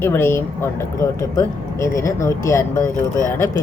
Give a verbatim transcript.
ഇവിടെയും ഉണ്ട് grow tip. ഇതിന് നൂറ്റി അൻപത് രൂപയാണ്.